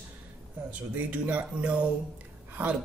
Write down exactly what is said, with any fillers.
Uh, so they do not know how to